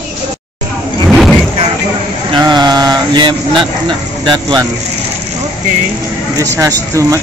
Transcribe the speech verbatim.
Uh, yeah, not, not that one. Okay. This has too much.